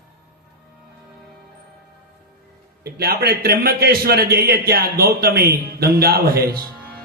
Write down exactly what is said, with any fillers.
એટલે આપણે ત્રંબકેશ્વર જઈએ ત્યાં ગૌતમી ગંગા વહે છે.